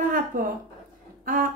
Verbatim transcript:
Par rapport à